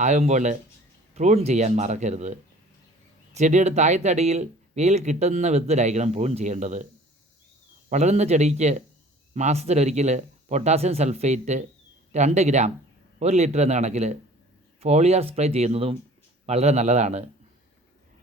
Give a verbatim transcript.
ആകുമ്പോൾ പ്രൂൺ ചെയ്യാൻ മറക്കരുത്. ചെടിയുടെ താഴത്തടിയിൽ വെയിൽ കിട്ടുന്ന വിധത്തിലായിരിക്കണം പ്രൂൺ ചെയ്യേണ്ടത്. വളരുന്ന ചെടിക്ക് മാസത്തിലൊരിക്കൽ പൊട്ടാസ്യം സൾഫേറ്റ് രണ്ട് ഗ്രാം ഒരു ലിറ്റർ എന്ന കണക്കിൽ ഫോളിയർ സ്പ്രേ ചെയ്യുന്നതും വളരെ നല്ലതാണ്.